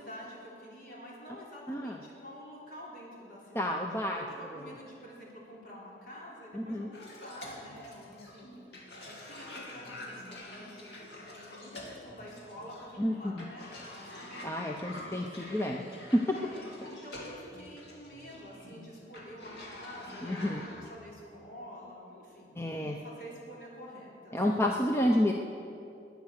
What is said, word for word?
cidade que eu queria, mas não exatamente Hã. qual o local dentro da Tá, o cidade. Eu estava com bairro. medo de, por exemplo, comprar uma casa e depois não Uhum. precisar, né, enfim. Filho pequeno com assistência, tudo da escola tá vindo lá, Uhum. né. Ah, é, quando tem filho é. Então eu fiquei com medo, assim, de escolher uma casa, né, a Uhum. mudança da escola, enfim, e É. fazer a escolha correta, É um sabe. passo grande mesmo.